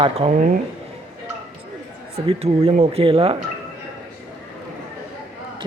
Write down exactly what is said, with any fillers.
ตลาดของสวิตทูยังโอเคแล้ว